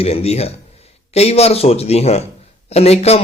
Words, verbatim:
ਰਹਿੰਦੀ ਹੈ। ਕਈ ਵਾਰ ਸੋਚਦੀ ਹਾਂ, ਅਨੇਕਾਂ